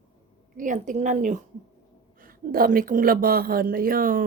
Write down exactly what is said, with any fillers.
Ayan, tingnan nyo. Ang dami kong labahan. Ayan.